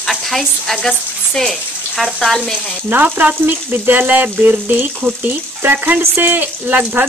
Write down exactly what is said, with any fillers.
अट्ठाईस अगस्त से हड़ताल में है। नव प्राथमिक विद्यालय बिरडी खूंटी प्रखंड से लगभग